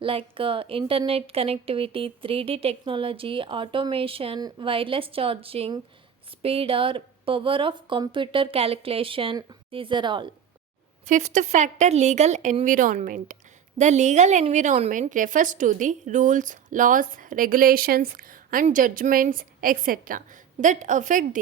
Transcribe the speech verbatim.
like uh, internet connectivity, three D technology, automation, wireless charging, speed or power of computer calculation. These are all. Fifth factor, legal environment. The legal environment refers to the rules, laws, regulations and judgments et cetera that affect the